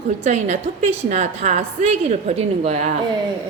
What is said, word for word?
골장이나 텃밭이나 다 쓰레기를 버리는 거야. 예.